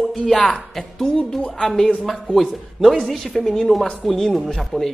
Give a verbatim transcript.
I A, é tudo a mesma coisa. Não existe feminino ou masculino no japonês.